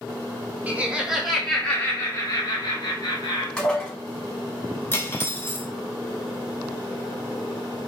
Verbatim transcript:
(no speech)